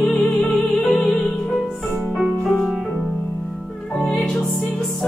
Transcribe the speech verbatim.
Rachel sings